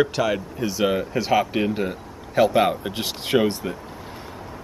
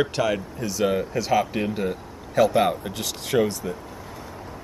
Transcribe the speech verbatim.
Riptide has uh, has hopped in to help out. It just shows that